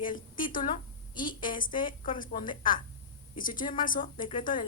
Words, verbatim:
el título y este corresponde a dieciocho de marzo, decreto del